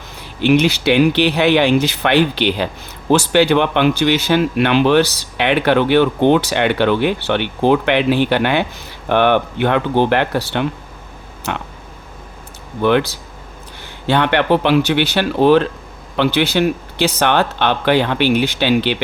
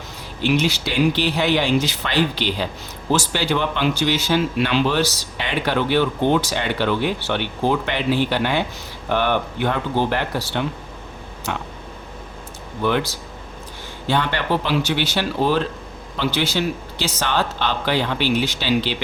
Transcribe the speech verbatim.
English ten के है या इंग्लिश फाइव के है, उस पे जब आप पंक्चुएशन नंबर्स ऐड करोगे और कोट्स ऐड करोगे, सॉरी कोट पे ऐड नहीं करना है, you have to go back custom, हाँ वर्ड्स, यहाँ पे आपको पंक्चुएशन और पंक्चुएशन के साथ आपका यहाँ पे इंग्लिश टेन के पे